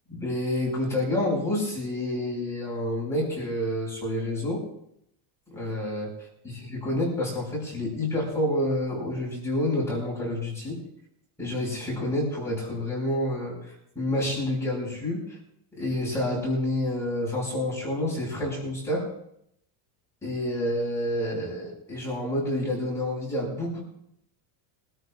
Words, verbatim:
Ben, Gotaga, en gros, c'est un mec euh, sur les réseaux. Euh, il s'est fait connaître parce qu'en fait, il est hyper fort euh, aux jeux vidéo, notamment Call of Duty. Et genre, il s'est fait connaître pour être vraiment euh, une machine de guerre dessus. Et ça a donné. euh, Enfin, son surnom, c'est French Monster. Et, euh, et genre, en mode, il a donné envie à beaucoup